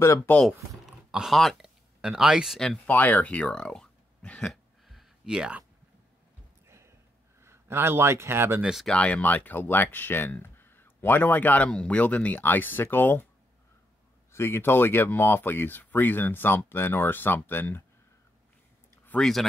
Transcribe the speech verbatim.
bit of both. A hot, an ice and fire hero. Yeah. And I like having this guy in my collection. Why do I got him wielding the icicle? So you can totally give him off like he's freezing something or something. Freezing a